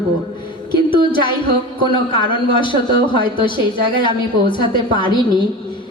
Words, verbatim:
কিন্তু যাই হোক কোনো কারণবশত হয়তো সেই জায়গায় আমি পৌঁছাতে পারিনি।